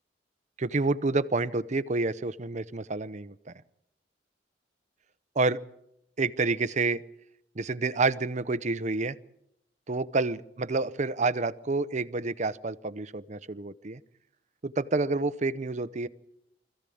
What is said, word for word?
क्योंकि वो to the point होती है, कोई ऐसे उसमें मिर्च मसाला नहीं होता है। और एक तरीके से जैसे दिन आज दिन में कोई चीज़ हुई है, तो वो कल मतलब फिर आज रात को एक बजे के आस-पास पब्लिश होना शुरू होती है। तो तब तक अगर वो फेक न्यूज़ होती है